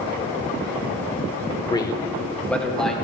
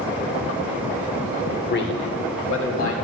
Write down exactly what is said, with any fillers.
Breathe. Weather line